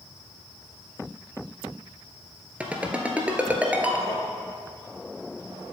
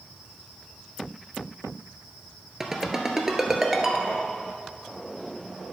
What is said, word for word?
(no speech)